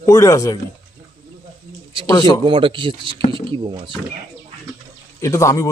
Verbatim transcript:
পড়ে আছে আর কি। বোমাটা কিসের কি বোমা আছে এটা তো আমি